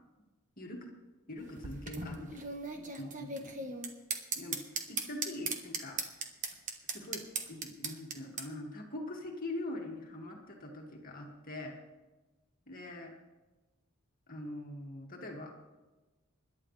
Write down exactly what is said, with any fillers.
ゆるくゆるく続けるか。どんなキャッタベクレヨン。でも一時なんかすごいなんていうのかな、多国籍料理にハマってた時があって、であの例えば